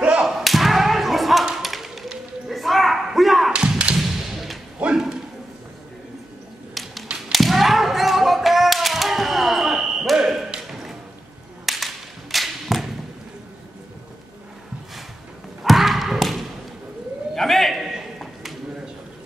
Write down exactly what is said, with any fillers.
为啥？为啥？不要！混！哎，得了，得了！喂！啊！杨明。